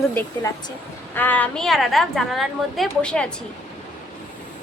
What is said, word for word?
দেখতে লাগছে। আর আমি আর আরাফ জানালার মধ্যে বসে আছি।